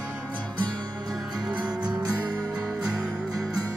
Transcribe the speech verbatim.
(no speech)